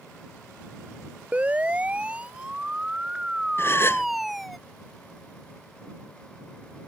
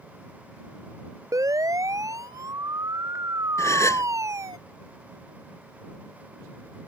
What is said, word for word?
(no speech)